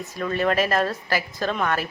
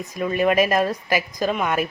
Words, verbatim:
ഉള്ളിവടേൻ്റെ ആ ഒരു സ്ട്രക്ചർ മാറി